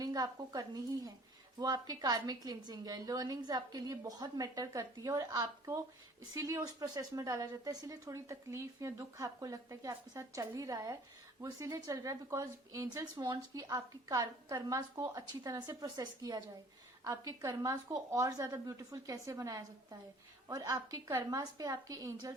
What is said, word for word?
Learning आपको करनी ही है, वो आपकी कार्मिक क्लिंजिंग है। लर्निंग्स आपके लिए बहुत मैटर करती है और आपको इसीलिए उस प्रोसेस में डाला जाता है। इसीलिए थोड़ी तकलीफ या दुख आपको लगता है कि आपके साथ चल ही रहा है, वो इसीलिए चल रहा है बिकॉज एंजल्स वांट्स की आपकी कर्मास को अच्छी तरह से प्रोसेस किया जाए, आपके कर्मास को और ज्यादा ब्यूटीफुल कैसे बनाया सकता है। और आपके कर्मास पे आपके एंजल्स